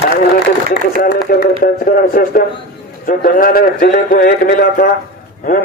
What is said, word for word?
आयुर्वेदिक चिकित्सालय के अंदर पंचकर्म सिस्टम जो गंगानगर जिले को एक मिला था